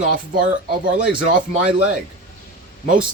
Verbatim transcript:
off of our of our legs and off my leg, most.